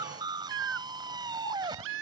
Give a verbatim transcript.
(no speech)